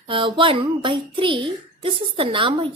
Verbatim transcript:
uh, one by three. This is the Nama